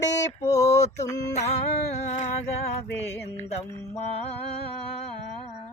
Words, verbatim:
పడిపోతున్నాగా వేందమ్మా